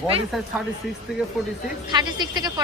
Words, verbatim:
body size thirty-six থেকে forty-six thirty-six থেকে